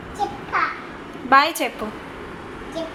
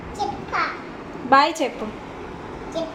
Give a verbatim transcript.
Bye చెప్పు.